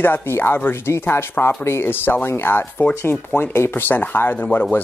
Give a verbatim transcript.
that the average detached property is selling at fourteen point eight percent higher than what it was